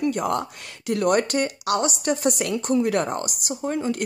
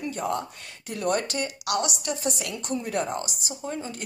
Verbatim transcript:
ja, die Leute aus der Versenkung wieder rauszuholen und